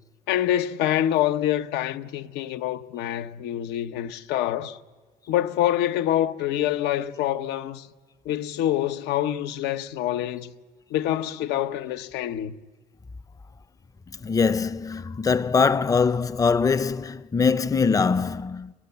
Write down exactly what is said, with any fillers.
And they spend all their time thinking about math, music, and stars, but forget about real life problems, which shows how useless knowledge becomes without understanding. Yes, that part al- always makes me laugh.